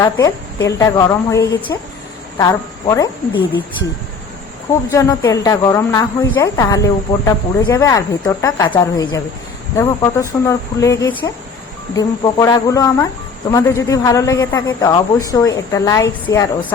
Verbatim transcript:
তেল তেলটা গরম হয়ে গেছে, তারপরে দিয়ে দিচ্ছি। খুব যেন তেলটা গরম না হয়ে যায়, তাহলে উপরটা পুড়ে যাবে আর ভেতরটা কাঁচা হয়ে যাবে। দেখো কত সুন্দর ফুলে গেছে ডিম পকোড়াগুলো আমার। তোমাদের যদি ভালো লেগে থাকে তো অবশ্যই একটা লাইক, শেয়ার ও